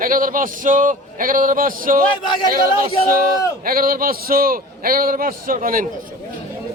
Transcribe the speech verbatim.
এগারো হাজার পাঁচশো এগারো হাজার পাঁচশো এগারো হাজার পাঁচশো এগারো হাজার পাঁচশো এগারো হাজার পাঁচশো টানেন